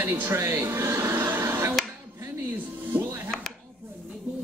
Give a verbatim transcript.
penny tray. And without pennies, will I have